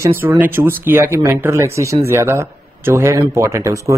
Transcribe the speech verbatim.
student ने choose किया कि मेंटल रिलैक्सेशन ज्यादा जो है इम्पोर्टेंट है, उसको